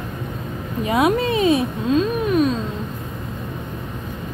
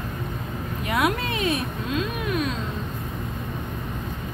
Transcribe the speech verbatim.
Yummy. Mmm.